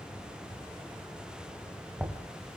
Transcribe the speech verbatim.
(no speech)